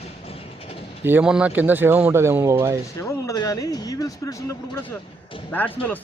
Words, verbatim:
ఏమన్నా కింద శవం ఉంటుందేమో బాబాయ్. శవం ఉండదు కానీ ఈవిల్ స్పిరిట్స్ ఉన్నప్పుడు కూడా బ్యాడ్ స్మెల్ వస్తుంది.